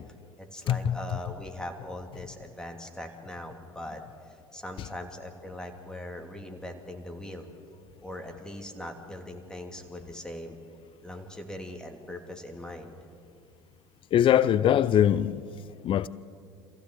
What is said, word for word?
It's like uh, we have all this advanced tech now, but sometimes I feel like we're reinventing the wheel, or at least not building things with the same longevity and purpose in mind. Exactly, that's the matter.